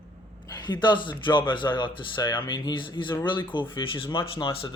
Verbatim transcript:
he does the job, as I like to say. I mean, he's he's a really cool fish. He's much nicer